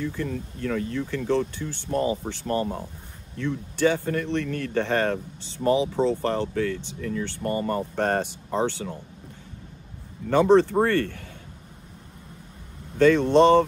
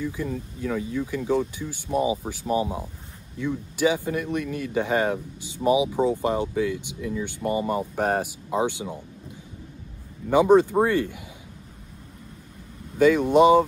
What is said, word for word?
You can, you know, you can go too small for smallmouth. You definitely need to have small profile baits in your smallmouth bass arsenal. Number three, they love